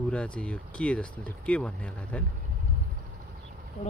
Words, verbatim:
कुरा चाहिँ यो के जस्तो थियो के भन्ने होला त हैन